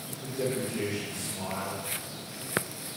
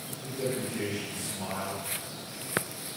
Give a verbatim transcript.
Deputy Jason smiled.